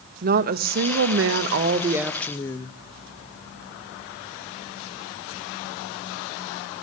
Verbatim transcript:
Not a single man all the afternoon.